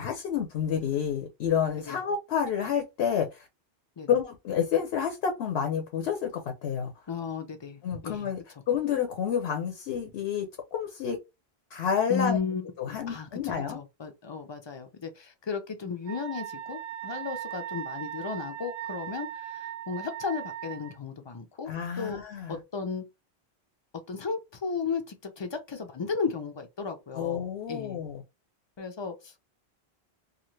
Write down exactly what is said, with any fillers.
하시는 분들이 이런 네네. 상업화를 할 때 네네. 그런 SNS를 하시다 보면 많이 보셨을 것 같아요. 어 네네. 음 예 그러면 그쵸. 그분들의 공유 방식이 쪼끔씩 음. 달라지기도 한 아 그쵸, 했나요? 그쵸. 맞 어 맞아요. 이제 그렇게 좀 유명해지고 팔로워 수가 좀 많이 늘어나고 그러면 뭔가 협찬을 받게 되는 경우도 많고 또 아. 어떤, 어떤 상품을 직접 제작해서 만드는 경우가 있더라고요. 예. 어. 그래서